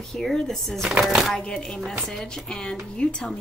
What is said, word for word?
Here, this is where I get a message and you tell me